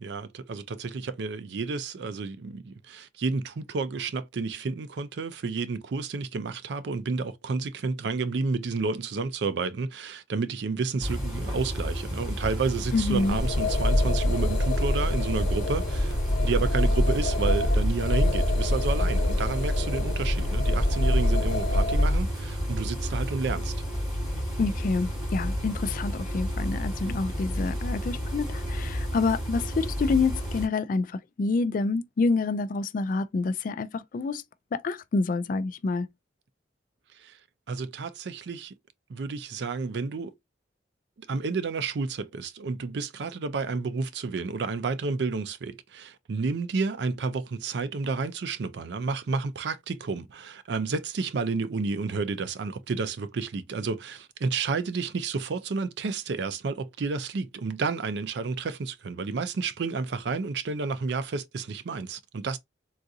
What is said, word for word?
Ja, t also tatsächlich, ich habe mir jedes also j jeden Tutor geschnappt, den ich finden konnte, für jeden Kurs, den ich gemacht habe und bin da auch konsequent dran geblieben, mit diesen Leuten zusammenzuarbeiten, damit ich eben Wissenslücken ausgleiche, ne? Und teilweise sitzt du dann Mhm. abends um zweiundzwanzig Uhr mit 'm Tutor da in so 'ner Gruppe, die aber keine Gruppe ist, weil da nie einer hingeht. Du bist also alleine und daran merkst du den Unterschied, ne? Die Achtzehnjährigen sind irgendwo Party machen und du sitzt da halt und lernst. Okay, ja, interessant auf jeden Fall, ne? Also auch diese Altersspanne da. Aber was würdest du denn jetzt generell einfach jedem Jüngeren da draußen raten, dass er einfach bewusst beachten soll, sage ich mal? Also tatsächlich würde ich sagen, wenn du am Ende deiner Schulzeit bist und du bist grade dabei, einen Beruf zu wählen oder einen weiteren Bildungsweg, nimm dir ein paar Wochen Zeit, um da reinzuschnuppern, ne? Mach mach 'n Praktikum. Ähm, setz dich mal in die Uni und hör dir das an, ob dir das wirklich liegt. Also, entscheide dich nicht sofort, sondern teste erst mal, ob dir das liegt, um dann eine Entscheidung treffen zu können. Weil die meisten springen einfach rein und stellen dann nach 'nem Jahr fest: „Ist nicht meins.“ Und das